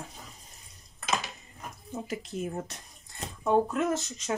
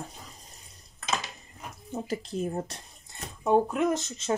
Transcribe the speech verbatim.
Вот такие вот. А у крылышек сейчас